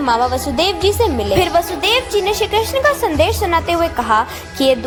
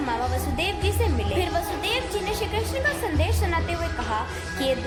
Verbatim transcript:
मामा वसुदेव जी से मिले। फिर वसुदेव जी ने श्री कृष्ण का संदेश सुनाते हुए कहा कि ये